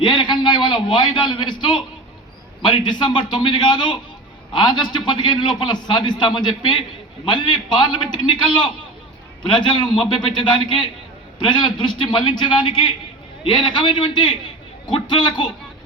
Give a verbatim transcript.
ఏ రకంగా ఇవాళ వాయిదాలు వేస్తూ మరి డిసెంబర్ తొమ్మిది కాదు ఆగస్టు పదిహేను లోపల సాధిస్తామని చెప్పి మళ్ళీ పార్లమెంట్ ఎన్నికల్లో ప్రజలను మభ్యపెట్టడానికి ప్రజల దృష్టి మళ్లించడానికి ఏ రకమైనటువంటి కుట్రలకు